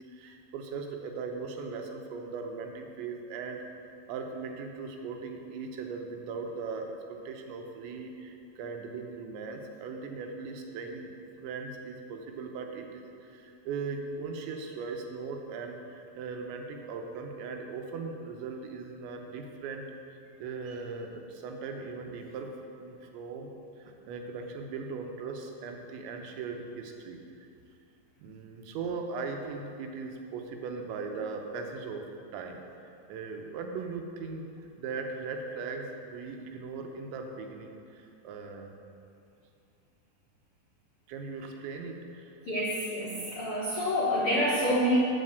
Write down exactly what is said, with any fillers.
possessed the emotional lesson from the romantic phase and are committed to supporting each other without the expectation of rekindling romance. Ultimately, staying friends is possible, but it is a conscious choice, not an uh, romantic outcome, and often result is in a different, uh, sometimes even deeper f- from uh, connection built on trust, empathy, and shared history. Mm, so I think it is possible by the passage of time. Uh, what do you think that red flags we ignore in the beginning? Uh, can you explain it? Yes, yes. Uh, so uh, there are so many